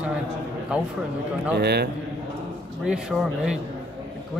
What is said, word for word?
Go for it, like, I know. Yeah. Reassure me.